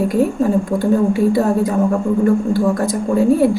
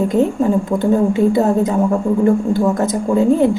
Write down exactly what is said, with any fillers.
থেকেই মানে প্রথমে উঠেই তো আগে জামা কাপড়গুলো ধোয়া কাচা করে নিয়ে